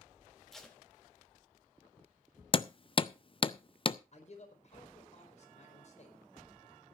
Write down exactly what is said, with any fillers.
I give up a powerful